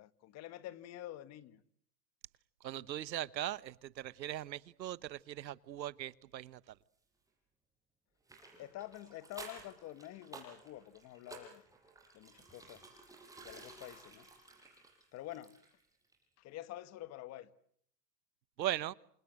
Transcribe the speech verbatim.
¿Con qué le metes miedo de niño? Cuando tú dices acá, este, ¿te refieres a México o te refieres a Cuba, que es tu país natal? Estaba, estaba hablando tanto de México como de Cuba, porque hemos hablado de, de muchas cosas de los dos países, ¿no? Pero bueno, quería saber sobre Paraguay. Bueno,